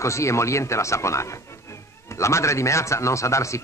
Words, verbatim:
Così emoliente la saponata. La madre di Meazza non sa darsi